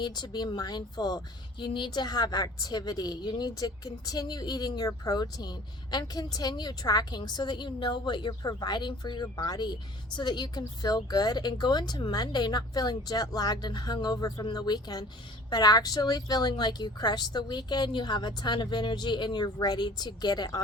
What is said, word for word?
need to be mindful. You need to have activity. You need to continue eating your protein and continue tracking so that you know what you're providing for your body, so that you can feel good and go into Monday not feeling jet lagged and hungover from the weekend, but actually feeling like you crushed the weekend, you have a ton of energy and you're ready to get it on.